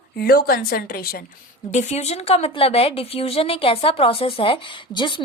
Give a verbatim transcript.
Low concentration. Diffusion का मतलब है, डिफ्यूजन एक ऐसा प्रोसेस है जिसमें